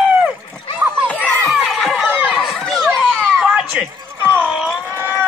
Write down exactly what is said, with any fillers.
Watch it.